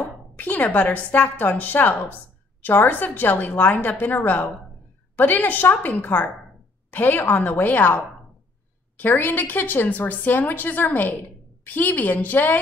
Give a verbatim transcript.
peanut butter stacked on shelves, jars of jelly lined up in a row, but in a shopping cart, pay on the way out. Carry into kitchens where sandwiches are made, P B and J